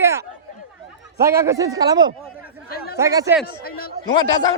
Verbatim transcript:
जायगाखौ चेन्ज खालामो जायगा चेन्ज नङा दा